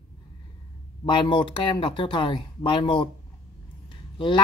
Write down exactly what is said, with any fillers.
Bài một các em đọc theo thầy. Bài một.